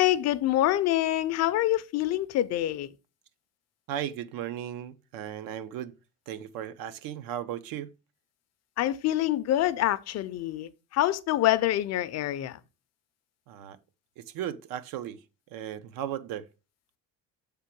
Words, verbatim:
Hi, good morning. How are you feeling today? Hi, good morning, and I'm good. Thank you for asking. How about you? I'm feeling good actually. How's the weather in your area? Uh, it's good actually. And how about there?